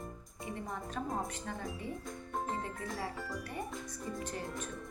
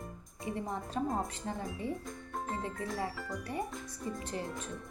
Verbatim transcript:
ఇది మాత్రం ఆప్షనల్ అండి, మీ దగ్గర లేకపోతే స్కిప్ చేయొచ్చు.